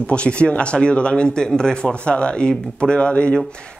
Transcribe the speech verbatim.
posición ha salido totalmente reforzada y prueba de ello